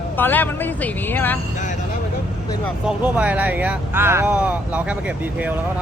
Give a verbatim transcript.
ตอนแรกมันไม่ใช่สีนี้ใช่ไหมใช่ตอนแรกมันก็เป็นแบบทรงทั่วไปอะไรอย่างเงี้ยแล้วก็เราแค่มาเก็บดีเทลแล้วก็